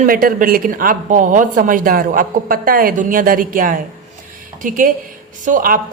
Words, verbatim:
Matter, लेकिन आप बहुत समझदार हो, आपको पता है दुनियादारी क्या है, ठीक है। सो आप